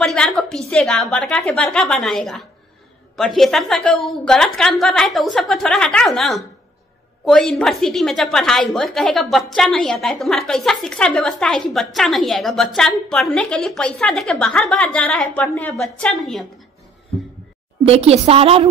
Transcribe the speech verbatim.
परिवार को पीसेगा, बड़का के बड़का बनाएगा। प्रोफेसर तक गलत काम कर रहा है तो उस सबको थोड़ा हटाओ ना। कोई यूनिवर्सिटी में जब पढ़ाई हो कहेगा बच्चा नहीं आता है। तुम्हारा कैसा शिक्षा व्यवस्था है कि बच्चा नहीं आएगा? बच्चा भी पढ़ने के लिए पैसा देके बाहर बाहर जा रहा है पढ़ने, बच्चा नहीं आता। देखिए सारा